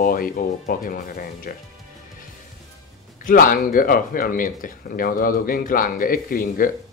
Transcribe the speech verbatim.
poi o Pokémon Ranger. Klang, oh finalmente abbiamo trovato Kling Klang e Kling